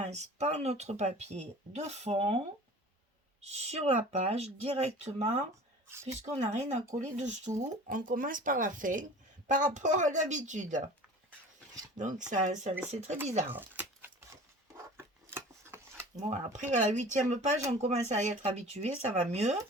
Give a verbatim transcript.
passe par notre papier de fond sur la page directement, puisqu'on n'a rien à coller dessous. On commence par la fin par rapport à d'habitude. Donc ça, ça c'est très bizarre. Bon, après à la huitième page, on commence à y être habitué, ça va mieux.